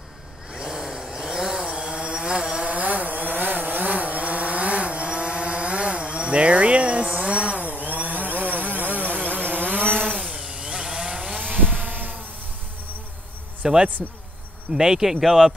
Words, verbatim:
There he is. So let's make it go up